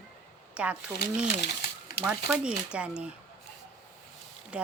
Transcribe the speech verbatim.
จากถุงนี้หมดพอดีจ้ะนี่